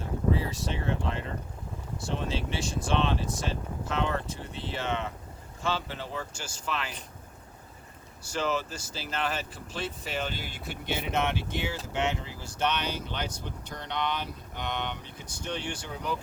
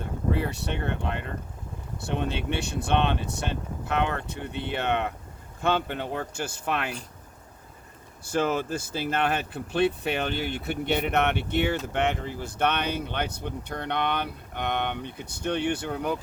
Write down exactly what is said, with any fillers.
rear cigarette lighter. So when the ignition's on, it sent power to the uh, pump and it worked just fine. So this thing now had complete failure. You couldn't get it out of gear. The battery was dying. Lights wouldn't turn on. Um, you could still use a remote